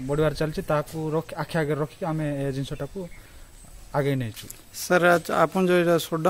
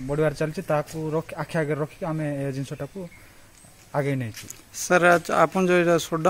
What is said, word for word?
बढ़िया चलती आखि आगे रखिक आम ए जिनटा को आगे नहीं सर आपन जो सोडा